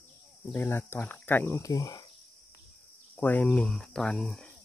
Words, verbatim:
Đây là toàn cảnh cái quê mình, toàn